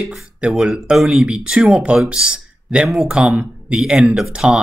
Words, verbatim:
there will only be two more popes, then will come the end of time.